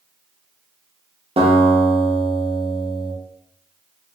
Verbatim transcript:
(no speech)